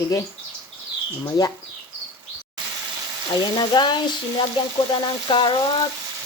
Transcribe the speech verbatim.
Sige, mamaya. Ayan na guys, sinagyan ko na ng carrot.